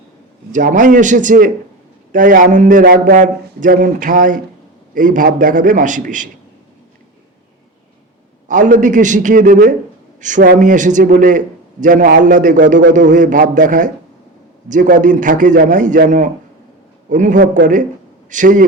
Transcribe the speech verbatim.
জামাই এসেছে তাই আনন্দে রাখবার যেমন ঠাঁই, এই ভাব দেখাবে মাসি পিসি। আহ্লাদিকে শিখিয়ে দেবে স্বামী এসেছে বলে যেন আহ্লাদে গদগদ হয়ে ভাব দেখায়। যে কদিন থাকে জামাই যেন অনুভব করে সেই